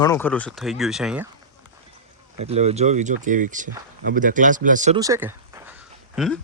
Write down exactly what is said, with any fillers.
ઘણું ખરું થઈ ગયું છે અહીંયા, એટલે હવે જોવી જો કેવી છે. આ બધા ક્લાસ બ્લાસ શરૂ છે કે હમ